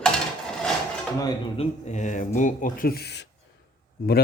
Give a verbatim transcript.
Kaydırdım. Ee, bu otuz